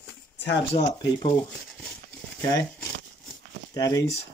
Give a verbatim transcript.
Tabs up, people. Okay, daddies.